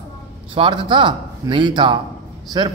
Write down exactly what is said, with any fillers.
स्वार्थ था? नहीं था, सिर्फ